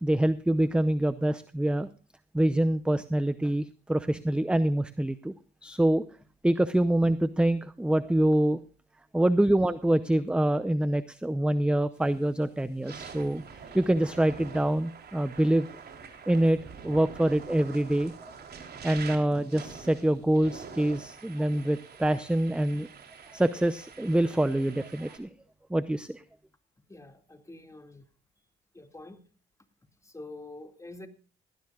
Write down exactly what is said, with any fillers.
They help you becoming your best via vision, personality, professionally, and emotionally too. So take a few moments to think what you what do you want to achieve uh, in the next one year, five years, or ten years. So you can just write it down, uh, believe in it, work for it every day, and uh, just set your goals, chase them with passion, and success will follow you definitely. What you say? Yeah, agree on your point. So, exactly.